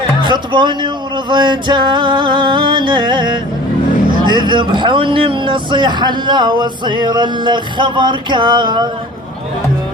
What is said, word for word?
خطبوني ورضيت انا يذبحوني من نصيحة لا وصير الا خبر كان